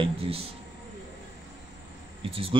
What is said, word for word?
like this. It is going